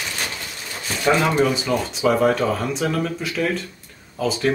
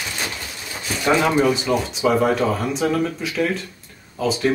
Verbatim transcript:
Dann haben wir uns noch zwei weitere Handsender mitbestellt. Aus dem